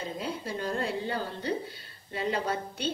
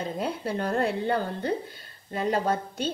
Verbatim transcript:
பாருங்க இந்த நுரை எல்லாம் வந்து நல்லா வத்தி